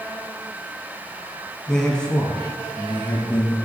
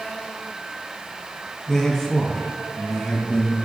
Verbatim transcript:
Therefore, we have been